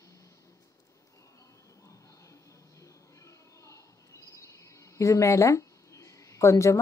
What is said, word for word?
இது மேலே கொஞ்சமாக